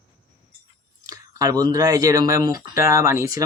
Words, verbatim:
আর বন্ধুরা এই যে এরকমভাবে মুখটা বানিয়েছিলাম।